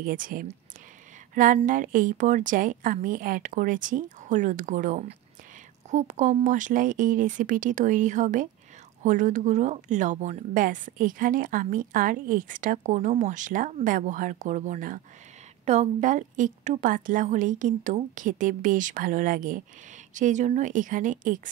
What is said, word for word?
গেছে। রান্নার এই পর্যায়ে আমি অ্যাড করেছি হলুদ গুঁড়ো। খুব কম মশলায় এই রেসিপিটি তৈরি হবে। হলুদ গুঁড়ো, লবণ, ব্যাস। এখানে আমি আর এক্সট্রা কোনো মশলা ব্যবহার করব না। টক ডাল একটু পাতলা হলেই কিন্তু খেতে বেশ ভালো লাগে, সেই জন্য এখানে এক্স